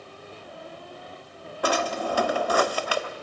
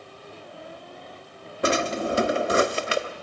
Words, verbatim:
(no speech)